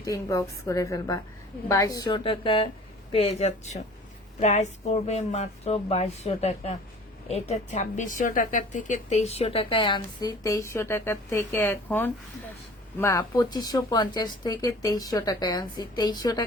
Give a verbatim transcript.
Inbox করে ফেলবা। বাইশশো টাকা পেয়ে যাচ্ছ, প্রাইস পড়বে মাত্র বাইশশো টাকা। এটা ছাব্বিশশো টাকার থেকে তেইশশো টাকায় আনছি, তেইশশো টাকার থেকে এখন পঁচিশশো পঞ্চাশ থেকে তেইশশো টাকায় আনছি। তেইশশো টাকা